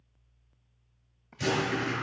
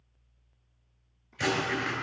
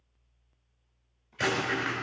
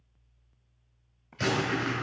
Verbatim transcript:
(no speech)